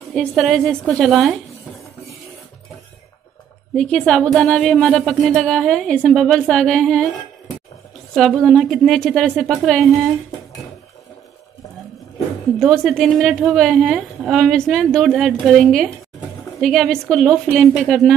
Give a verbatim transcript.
इस तरह से इसको चलाएं। देखिए साबूदाना भी हमारा पकने लगा है, इसमें बबल्स आ गए हैं। साबूदाना कितने अच्छी तरह से पक रहे हैं। दो से तीन मिनट हो गए हैं। अब हम इसमें दूध ऐड करेंगे। ठीक है, अब इसको लो फ्लेम पे करना